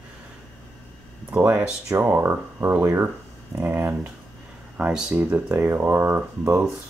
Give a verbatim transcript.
glass jar earlier, and I see that they are both